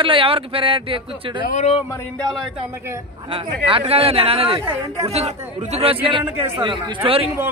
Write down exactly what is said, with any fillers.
ఎవరికి పెరియారిటీ ఎక్కువ ఇచ్చాడు? ఎవరు మన ఇండియాలో అయితే అందుకే అటు కాదు నేను అనేది. ఋతిక్ రోషన్ స్టోరీ